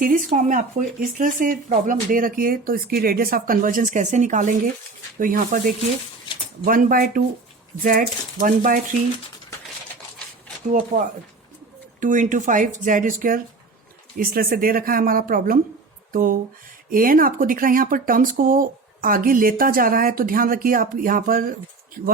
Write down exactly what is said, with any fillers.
Series form में आपको इस तरह से प्रॉब्लम दे रखी है, तो इसकी रेडियस ऑफ कन्वर्जेंस कैसे निकालेंगे। तो यहाँ पर देखिए one by two Z, one by three to two into five Z square, इस तरह से दे रखा है हमारा प्रॉब्लम। तो ए एन आपको दिख रहा है यहाँ पर टर्म्स को वो आगे लेता जा रहा है, तो ध्यान रखिए आप यहाँ पर